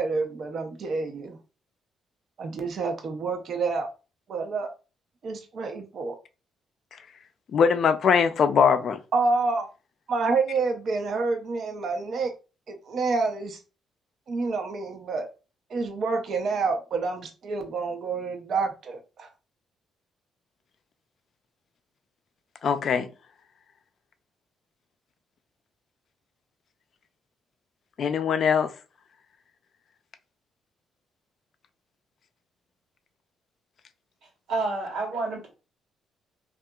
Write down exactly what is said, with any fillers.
better, but I'm telling you, I just have to work it out. But uh, just pray for it. What am I praying for, Barbara? Oh, my head been hurting and my neck now is, you know what I mean, but it's working out, but I'm still going to go to the doctor. Okay. Anyone else? Uh, I want to